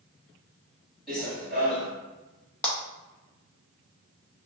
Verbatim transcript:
Esatto, brava.